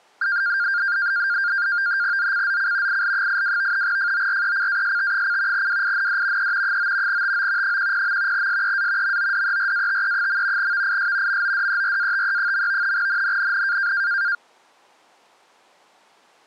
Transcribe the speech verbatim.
(no speech)